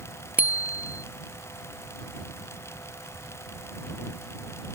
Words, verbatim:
(no speech)